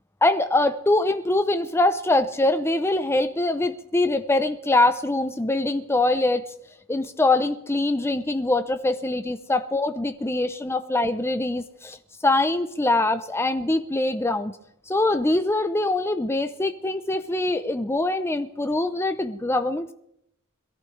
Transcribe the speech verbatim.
And uh, to improve infrastructure, we will help with the repairing classrooms, building toilets, installing clean drinking water facilities, support the creation of libraries, science labs, and the playgrounds. So these are the only basic things. If we go and improve that government